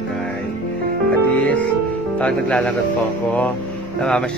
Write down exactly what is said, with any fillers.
Hi. Hadis, pag naglalakad po ako, namamasyal